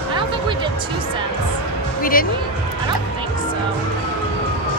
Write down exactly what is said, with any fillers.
I don't think we did two cents. We didn't? I don't think so.